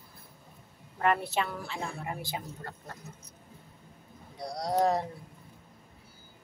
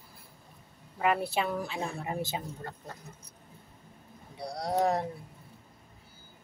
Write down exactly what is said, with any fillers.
Marami siyang ano, marami siyang bulaklak. Doon.